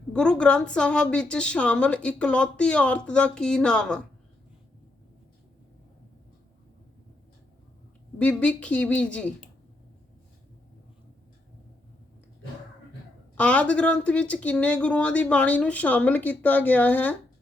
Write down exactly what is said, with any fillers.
ਗੁਰੂ ਗ੍ਰੰਥ ਸਾਹਿਬ ਵਿੱਚ ਸ਼ਾਮਲ ਇਕਲੌਤੀ ਔਰਤ ਦਾ ਕੀ ਨਾਮ ਆ? ਬੀਬੀ ਖੀਵੀ ਜੀ। ਆਦਿ ਗ੍ਰੰਥ ਵਿੱਚ ਕਿੰਨੇ ਗੁਰੂਆਂ ਦੀ ਬਾਣੀ ਨੂੰ ਸ਼ਾਮਲ ਕੀਤਾ ਗਿਆ ਹੈ?